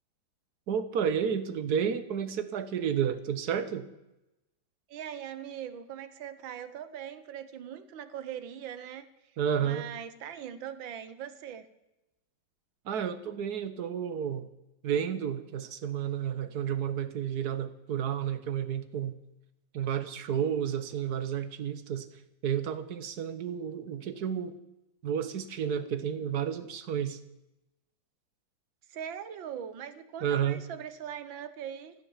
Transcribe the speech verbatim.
Opa, e aí, tudo bem? Como é que você tá, querida? Tudo certo? E aí, amigo, como é que você tá? Eu tô bem por aqui, muito na correria, né? Aham. Mas tá indo, tô bem. E você? Ah, eu tô bem, eu tô vendo que essa semana aqui onde eu moro vai ter girada cultural, né? Que é um evento com, com vários shows, assim, vários artistas. E aí eu tava pensando o que que eu vou assistir, né? Porque tem várias opções. Sério? Mas me conta mais Aham. sobre esse line-up aí.